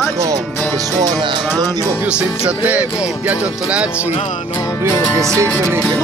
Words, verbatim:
che suona, non dico più senza te, di Biagio Antonacci, prima che segnali